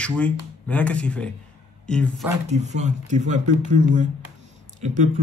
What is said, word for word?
échoué. Mais là, qu'est-ce qu'il fait? Il va devant, devant, un peu plus loin, un peu plus